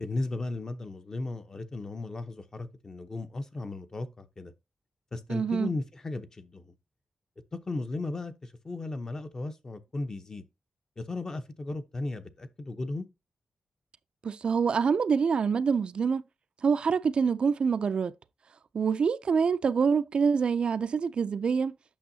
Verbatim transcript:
بالنسبة بقى للمادة المظلمة قريت إن هم لاحظوا حركة النجوم أسرع من المتوقع كده، فاستنتجوا اهم. إن في حاجة بتشدهم. الطاقة المظلمة بقى اكتشفوها لما لقوا توسع الكون بيزيد. يا ترى بقى في تجارب تانية بتأكد وجودهم؟ بُص، هو أهم دليل على المادة المظلمة هو حركة النجوم في المجرات، وفي كمان تجارب كده زي عدسات الجاذبية